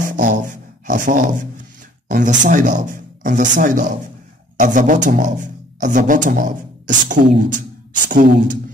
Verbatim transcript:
of, half of, on the side of, on the side of, at the bottom of, at the bottom of, schooled, schooled.